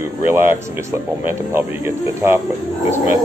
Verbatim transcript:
Relax and just let momentum help you get to the top. But this method